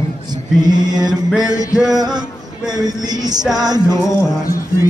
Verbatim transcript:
To be in America, where at least I know I'm free.